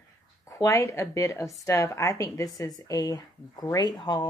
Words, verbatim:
quite a bit of stuff. I think this is a great haul.